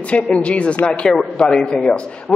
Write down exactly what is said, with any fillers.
content in Jesus, not care about anything else.